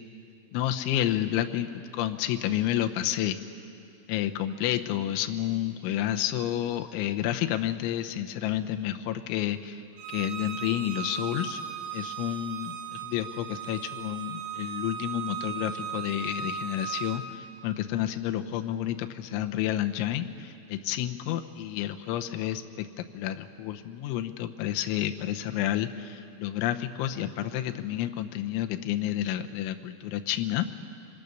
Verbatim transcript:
No, sí, el Black Myth con sí, también me lo pasé eh, completo. Es un juegazo. Eh, gráficamente, sinceramente, es mejor que, que Elden Ring y los Souls. Es un, es un videojuego que está hecho con el último motor gráfico de, de generación, con el que están haciendo los juegos más bonitos que sean Unreal Engine, el cinco, y el juego se ve espectacular. El juego es muy bonito, parece, parece real los gráficos y aparte que también el contenido que tiene de la, de la cultura china